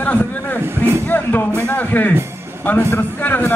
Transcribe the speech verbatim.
Se viene rindiendo homenaje a nuestros héroes de la